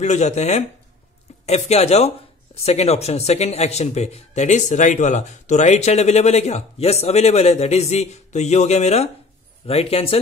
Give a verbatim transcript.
हो जाते हैं, एफ के आ जाओ सेकेंड ऑप्शन, सेकेंड एक्शन पे, दैट इज राइट वाला। तो राइट चाइल्ड अवेलेबल है क्या? यस अवेलेबल है, दैट इज जी। तो ये हो गया मेरा राइट कैंसिल।